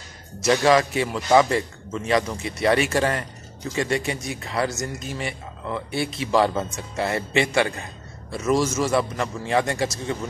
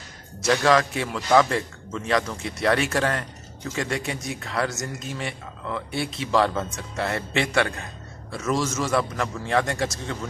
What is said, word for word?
जगह के मुताबिक बुनियादों की तैयारी कराएं, क्योंकि देखें जी घर ज़िंदगी में एक ही बार बन सकता है, बेहतर घर। रोज़ रोज़ आप अपना बुनियादें कर, क्योंकि